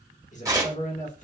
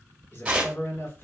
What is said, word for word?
Is it clever enough